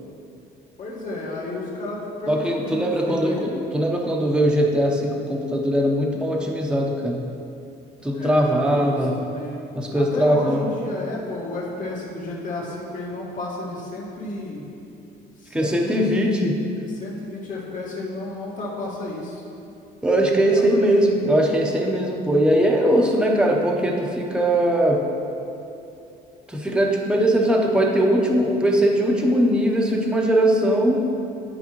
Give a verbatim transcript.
Pois é, aí os caras... Só que tu lembra quando, tu lembra quando veio o G T A cinco, o computador era muito mal otimizado, cara. Tudo travava, as coisas travavam. Hoje em dia, é, o F P S do G T A cinco ele não passa de cento e... Acho que é cento e vinte. cento e vinte F P S ele não, não ultrapassa isso. Eu acho que é isso aí mesmo. Eu acho que é isso aí mesmo, pô. E aí é osso, né, cara? Porque tu fica... Tu fica, tipo, meio decepcionado. Tu pode ter o último, o P C de último nível, essa última geração...